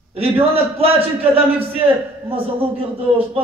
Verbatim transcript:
Ребенок плачет, когда мы все «Мазалу гердош»,